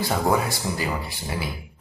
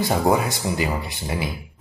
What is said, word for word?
Vamos agora responder uma questão do Enem.